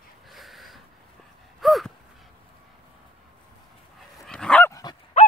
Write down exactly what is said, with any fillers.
Whew.